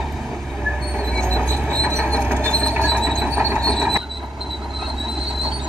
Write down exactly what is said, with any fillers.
(no speech)